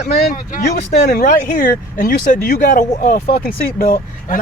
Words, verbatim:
Man, you was standing right here and you said, do you got a uh, fucking seatbelt? And